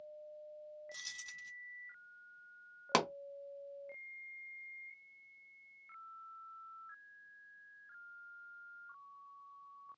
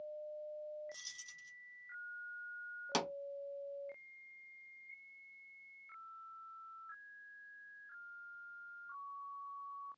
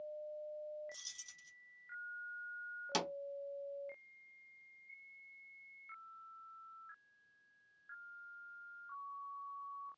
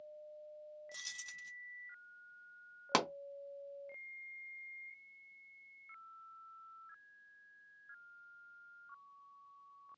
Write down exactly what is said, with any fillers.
(no speech)